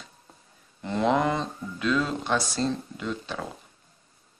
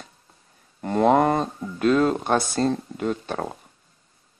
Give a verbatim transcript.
moins deux racine de trois.